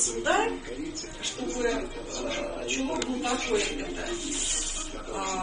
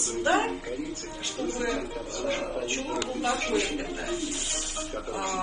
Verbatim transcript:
сюда, чтобы чулок был такой.